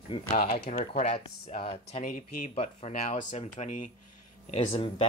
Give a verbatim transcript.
Uh, I can record at uh, ten eighty p, but for now seven twenty is in